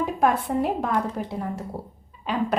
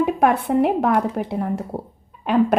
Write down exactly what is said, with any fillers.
పర్సన్ని బాధ పెట్టినందుకు. ఎంప్రెస్